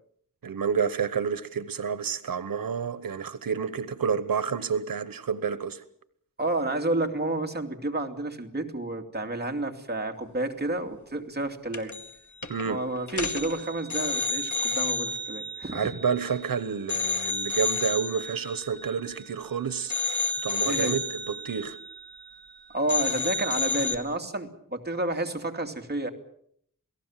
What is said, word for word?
المانجا فيها كالوريز كتير بصراحة، بس طعمها يعني خطير، ممكن تاكل أربعة خمسة وأنت قاعد مش واخد بالك أصلا. اه انا عايز اقول لك ماما مثلا بتجيبها عندنا في البيت وبتعملها لنا في كوبايات كده وبتسيبها في التلاجة. ما مم. ما فيش يا دوبك خمس دقايق بتلاقيش الكوبايه موجوده في التلاجة. عارف بقى الفاكهة ال- اللي جامدة أوي ما فيهاش أصلا كالوريز كتير خالص وطعمها ايه هي؟ جامد، البطيخ. اه ده كان على بالي، انا اصلا البطيخ ده بحسه فاكهه صيفيه.